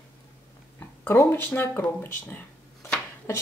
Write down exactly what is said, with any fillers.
Кромочная, кромочная.